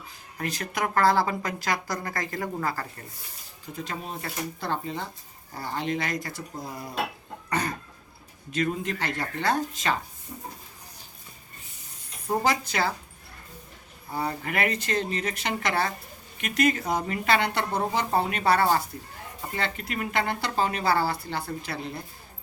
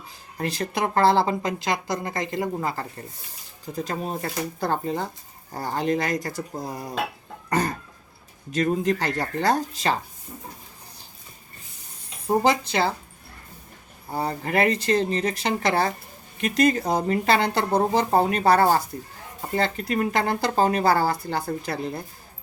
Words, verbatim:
आणि क्षेत्रफळाला आपण पंच्याहत्तरनं काय केलं, गुणाकार केला. तर त्याच्यामुळं त्याचं उत्तर आपल्याला आलेलं आहे. त्याचं जी रुंदी पाहिजे आपल्याला शा. सोबतच्या घड्याळीचे निरीक्षण करा. किती मिनिटानंतर बरोबर पावणे बारा वाजतील. आपल्याला किती मिनिटानंतर पावणे बारा वाजतील असं विचारलेलं आहे.